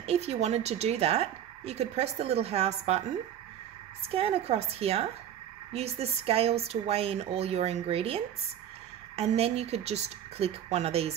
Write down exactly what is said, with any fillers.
If you wanted to do that, you could press the little house button, scan across here, use the scales to weigh in all your ingredients, and then you could just click one of these